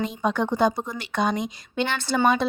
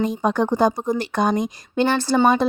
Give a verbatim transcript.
అని పక్కకు తప్పుకుంది. కానీ వినాల్సిన మాటలు